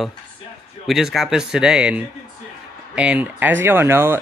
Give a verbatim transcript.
We just got this today, and and as y'all know,